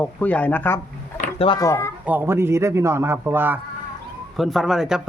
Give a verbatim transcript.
ผู้ใหญ่นะครับแต่ว่าก็ออกพอดีๆได้พี่น้องนะครับเพราะว่าเพิ่นฝันว่าได้จับ